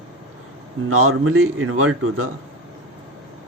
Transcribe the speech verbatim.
normally involved to the